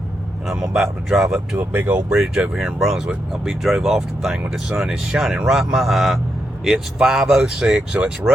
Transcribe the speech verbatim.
And I'm about to drive up to a big old bridge over here in Brunswick. I'll be drove off the thing when the sun is shining right in my eye. It's five oh six, so it's